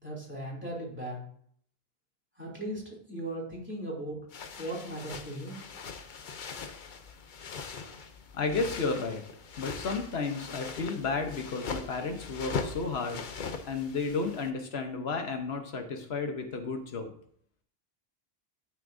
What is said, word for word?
That's entirely bad. At least you are thinking about what matters to you. I guess you're right. But sometimes I feel bad because my parents work so hard and they don't understand why I'm not satisfied with a good job.